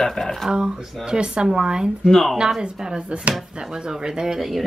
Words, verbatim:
that bad. Oh, it's not. Just some lines? No. Not as bad as the stuff that was over there that you